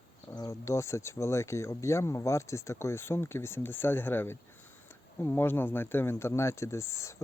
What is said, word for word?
Досить великий об'єм, вартість такої сумки вісімдесят гривень. Ну, можна знайти в інтернеті десь